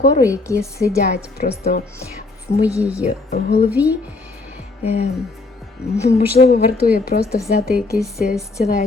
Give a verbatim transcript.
кору, які сидять просто в моїй голові. Можливо, вартує просто взяти якийсь стілець